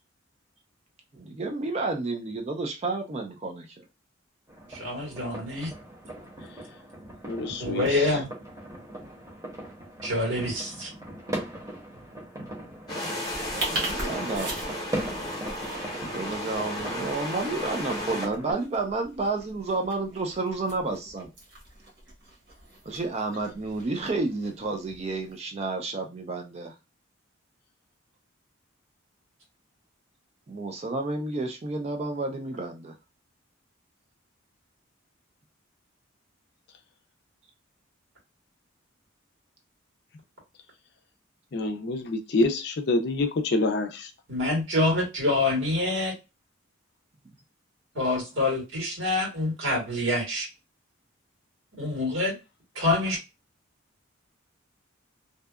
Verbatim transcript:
دیگه میبندیم دیگه داداش، فرق نمیکنه که. جاودانی روی جالبیست. من میبندم کلن، ولی من بعضی روزا من دو سه روزا نبستم. بچه احمد نوری خیلی تازگیه میشینه هر شب میبنده. محسن هم این میگه اش میگه نبند ولی میبنده. یا این روز بی تی اس شو داده یک و چل و هشت. من جام جانی چهار سال پیش نه اون قبلیش اون موقع تایمش